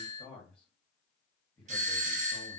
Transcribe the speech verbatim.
stars because they've been stolen